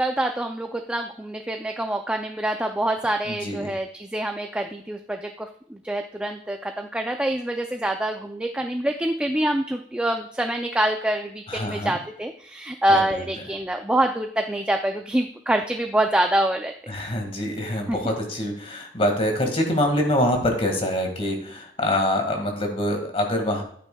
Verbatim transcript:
कल था तो हम लोग को इतना घूमने फिरने का मौका नहीं मिला था। बहुत सारे जो जी। है चीज़ें हमें करनी थी उस प्रोजेक्ट को जो है तुरंत ख़त्म करना था। इस वज़ह से ज़्यादा घूमने का नहीं लेकिन फिर भी हम छुट्टी अ, समय निकाल कर वीकेंड हाँ, में हाँ। जाते थे। क्या अ, बात है। लेकिन बहुत दूर तक नहीं जा पाए क्योंकि खर्चे भी बहुत ज़्यादा हो रहे थे। जी, बहुत अच्छी बात है। खर्चे के मामले में वहाँ पर कैसा है कि अ, मतलब अगर वहाँ